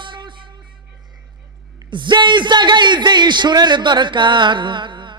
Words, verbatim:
যেই জায়গায় যেই সুরের দরকার